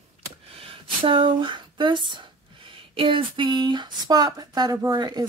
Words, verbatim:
So this is the swap that Aurora is